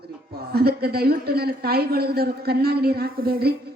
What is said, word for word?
ಅದಕ್ಕೆ ದಯವಿಟ್ಟು ನನ್ನ ತಾಯಿ ಬಳಗದವ್ರು ಕಣ್ಣಾಗ ನೀರು ಹಾಕಬೇಡ್ರಿ.